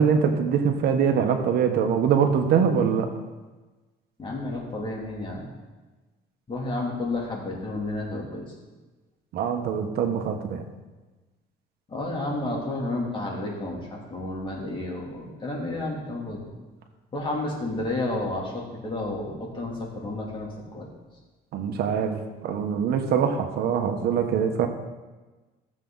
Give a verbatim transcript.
اللي انت بتدفن فيها ديت علاج طبيعي تبقى موجودة برضه في دهب ولا لا؟ يا عم علاج طبيعي مين يا عم؟ روح يا عم خد لك حبيتين والدنيا تبقى كويسة. اه انت بتطبخ خاطر يعني. اه يا عم هتروح العيون متحركة ومش عارف نورمال ايه والكلام ايه يا عم الكلام ده. روح يا عم اسكندرية وعلى الشط كده وحط نفسك في الرملة هتلاقي نفسك كويس. أنا مش عارف، أنا نفسي اروحها بصراحة، بس يقول لك ايه